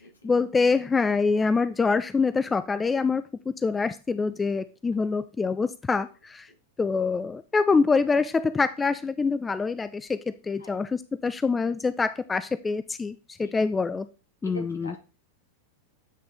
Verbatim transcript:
বলতে হ্যাঁ, এই আমার জ্বর শুনে তো সকালেই আমার ফুপু চলে আসছিল যে, "কি হলো? কি অবস্থা?" তো এরকম পরিবারের সাথে থাকলে আসলে কিন্তু ভালোই লাগে সেক্ষেত্রে যে হ্যাঁ, অসুস্থতার সময়ও যে তাকে পাশে পেয়েছি সেটাই বড়। এটা ঠিক হুম। আস